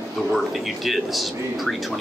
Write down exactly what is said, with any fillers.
the work that you did. This is pre twenty